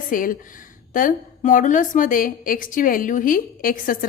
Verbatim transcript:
असेल तर मॉड्युलसमध्ये एक्सची व्हॅल्यू ही एक्सच